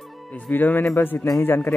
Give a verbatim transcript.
इस वीडियो में मैंने बस इतना ही जानकारी